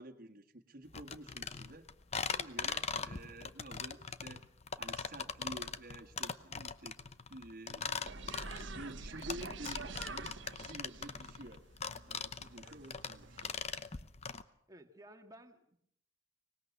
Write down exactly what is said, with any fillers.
bürünüyor. Çünkü çocuk olduğumuz sürecinde e, ne oldu? İşte hani sertliği veya işte düşünceyi düşüyor. Evet, yani ben